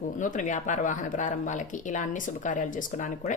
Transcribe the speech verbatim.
నూతన వ్యాపార వాహన ప్రారంభాలకి ఇలా అన్ని శుభకార్యాలు చేసుకోవడానికి కూడా